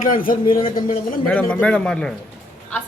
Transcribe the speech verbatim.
Sir మీరైనా madam madam మాట్లాడారు.